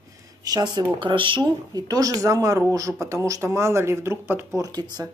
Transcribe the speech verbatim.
Сейчас его крошу и тоже заморожу, потому что мало ли вдруг подпортится.